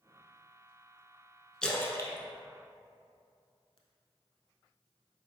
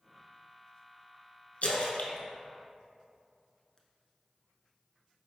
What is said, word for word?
(no speech)